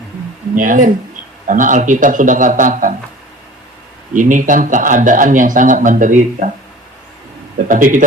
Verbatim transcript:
Ya. Karena Alkitab sudah katakan, ini kan keadaan yang sangat menderita. Tetapi kita